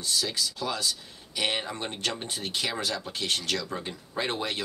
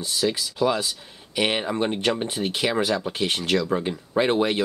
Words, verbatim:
six plus, and I'm going to jump into the cameras application jailbroken. Right away, you'll